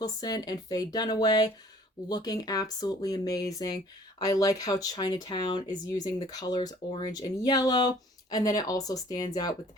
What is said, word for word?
Nicholson and Faye Dunaway, looking absolutely amazing. I like how Chinatown is using the colors orange and yellow, and then it also stands out with the